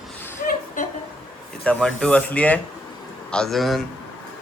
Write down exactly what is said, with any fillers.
इथं मंटू बसली आहे. अजून